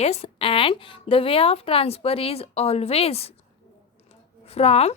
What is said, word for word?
Yes, and the way of transfer is always from